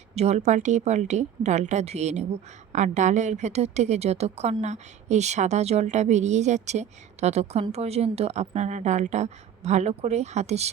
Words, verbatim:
জল পাল্টিয়ে পাল্টিয়ে ডালটা ধুয়ে নেব। আর ডালের ভেতর থেকে যতক্ষণ না এই সাদা জলটা বেরিয়ে যাচ্ছে ততক্ষণ পর্যন্ত আপনারা ডালটা ভালো করে হাতের